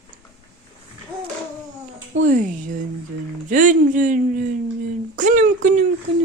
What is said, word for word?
Uy, dün dün dün dün dün. Günüm günüm günüm.